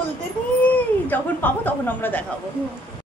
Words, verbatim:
বলতে নেই, যখন পাবো তখন আমরা দেখাবো।